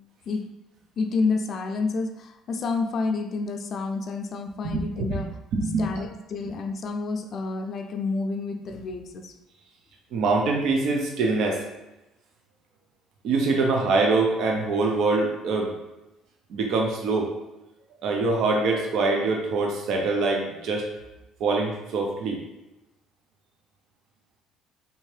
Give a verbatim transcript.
it, it in the silences. Uh, some find it in the sounds, and some find it in the static still, and some was uh, like a moving with the waves. Mountain peace is stillness. You sit on a high rock and whole world uh, becomes slow. Uh, your heart gets quiet, your thoughts settle like just falling softly.